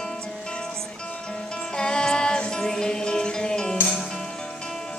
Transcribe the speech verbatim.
everything